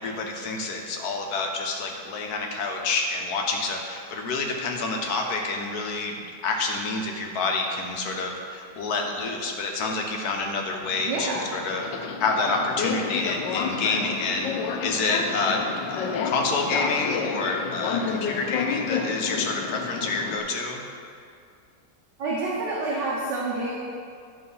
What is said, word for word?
Everybody thinks that it's all about just like laying on a couch and watching stuff, but it really depends on the topic and really actually means if your body can sort of let loose. But it sounds like you found another way to Yeah. sort of have that opportunity in, in gaming. And is it uh, console gaming or uh, computer gaming that is your sort of preference or your go-to? I definitely have some